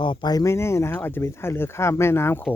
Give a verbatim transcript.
ต่อไปไม่แน่นะครับอาจจะเป็นท่าเรือข้ามแม่น้ำโขง